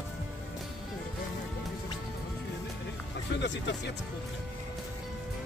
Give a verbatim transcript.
Schön, dass ich das jetzt gucke.